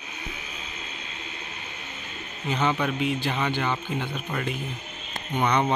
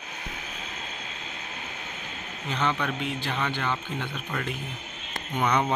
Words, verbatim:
यहाँ पर भी जहाँ जहाँ आपकी नज़र पड़ रही है वहाँ